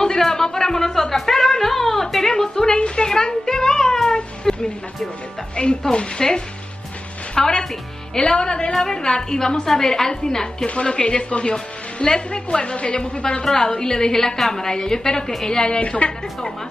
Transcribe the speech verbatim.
Si lo demás fuéramos nosotras, pero no, tenemos una integrante más. Miren, aquí donde está. Entonces, ahora sí, es la hora de la verdad y vamos a ver al final qué fue lo que ella escogió. Les recuerdo que yo me fui para otro lado y le dejé la cámara a ella. Yo espero que ella haya hecho buenas tomas.